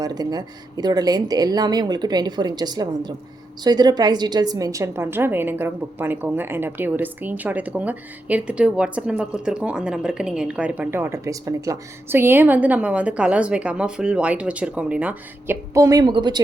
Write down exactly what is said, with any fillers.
வருதுங்க. இதோட லென்த் எல்லாமே உங்களுக்கு டுவெண்ட்டி ஃபோர் இன்ச்சஸில் வந்துடும். ஸோ இதோட ப்ரைஸ் டீட்டெயில்ஸ் மென்ஷன் பண்ணுறேன், வேணுங்கிறவங்க புக் பண்ணிக்கோங்க. அண்ட் அப்படியே ஒரு ஸ்க்ரீன்ஷாட் எடுத்துக்கோங்க, எடுத்துகிட்டு வாட்ஸ்அப் நம்பர் கொடுத்துருக்கோம், அந்த நம்பருக்கு நீங்கள் என்கொயரி பண்ணிட்டு ஆர்டர் ப்ளேஸ் பண்ணிக்கலாம். ஸோ ஏன் வந்து நம்ம வந்து கலர்ஸ் வைக்காமல் ஃபுல் ஒயிட் வச்சுருக்கோம் அப்படின்னா, எப்போவுமே முகப்பு